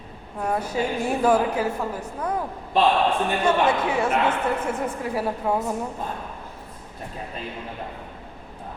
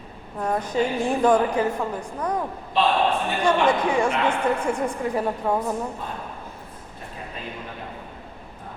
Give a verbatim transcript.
Ah, achei lindo a hora que ele falou isso. Não, não quero ler aqui as besteiras que vocês vão escrever na prova, não.